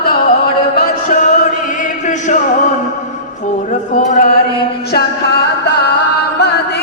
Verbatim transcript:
দরবার শরীফ শোন ফুরফুরারে শাখা